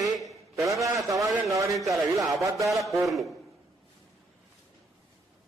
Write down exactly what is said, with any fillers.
తెలంగాణ సమాజం గమనించాలి, ఇలా అబద్దాల కోర్లు.